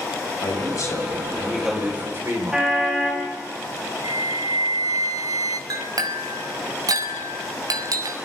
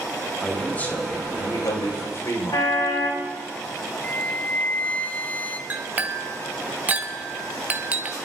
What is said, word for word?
I think so. We held it for three months.